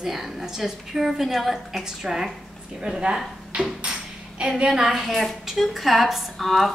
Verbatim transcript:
in. That's just pure vanilla extract. Let's get rid of that. And then I have two cups of